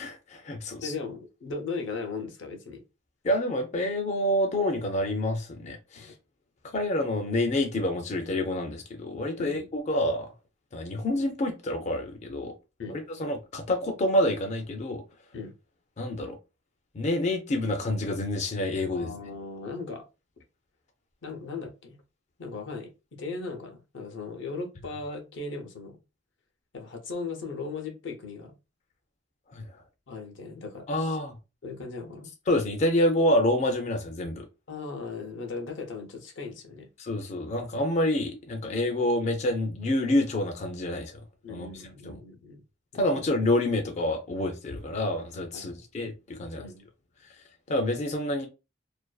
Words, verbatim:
そうそう。でも、ど、どうにかなるもんですか、別に。いや、でもやっぱ英語どうにかなりますね。彼らのネイ、ネイティブはもちろんイタリア語なんですけど、割と英語が、なんか日本人っぽいって言ったら怒られるけど、うん割とその片言まだいかないけど、うんなんだろう、ね、ネイティブな感じが全然しない英語ですね。あーなんか、なんなんだっけなんかわかんない。イタリアなのかななんかそのヨーロッパ系でもその、やっぱ発音がそのローマ字っぽい国がはいあるみたいな。だから、ああ、そういう感じなのかなそうですね。イタリア語はローマ字読みなんですよ、全部。ああ、まあだからだから多分ちょっと近いんですよね。そうそう。なんかあんまり、なんか英語めっちゃ流、流暢な感じじゃないですよ。あのお店の人も。ただもちろん料理名とかは覚えてるから、それ通じてっていう感じなんですけど。だから別にそんなに